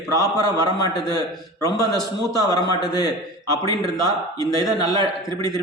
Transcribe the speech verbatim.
ப்ராப்பரா வரமாட்டுது, ரொம்ப அந்த ஸ்மூத்தா வரமாட்டுது அப்படின்னு இருந்தா இந்த இதை நல்லா திருப்பி திருப்பி